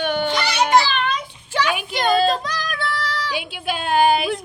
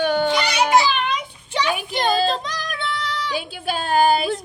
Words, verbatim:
Thank you. Thank you guys.